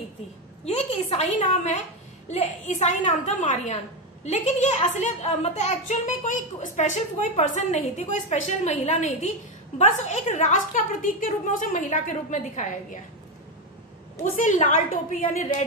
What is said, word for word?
थी। ये एक ईसाई नाम है, ईसाई नाम था मारियान, लेकिन ये असली मतलब एक्चुअल में कोई स्पेशल कोई पर्सन नहीं थी, कोई स्पेशल महिला नहीं थी, बस एक राष्ट्र का प्रतीक के रूप में उसे महिला के रूप में दिखाया गया। उसे लाल टोपी यानी रेड